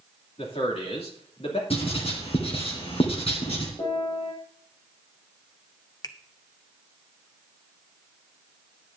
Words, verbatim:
The third is the best.